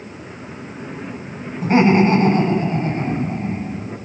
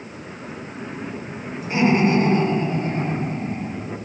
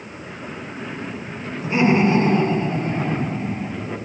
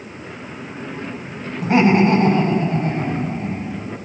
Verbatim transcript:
(no speech)